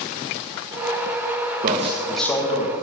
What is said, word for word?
Thus, the Psalter